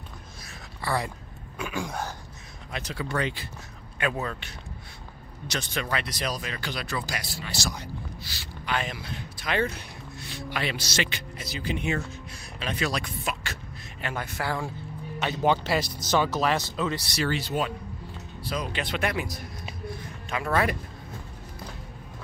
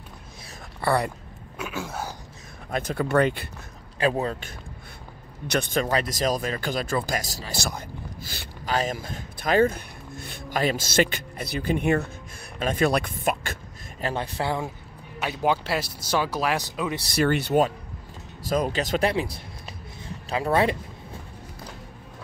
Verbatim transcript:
All right. I took a break at work just to ride this elevator because I drove past it and I saw it. I am tired. I am sick, as you can hear, and I feel like fuck. And I found, I walked past and saw Glass Otis Series one. So guess what that means? Time to ride it.